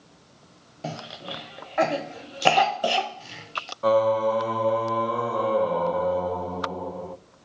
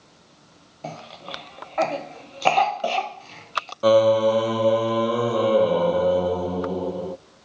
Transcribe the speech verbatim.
Oh.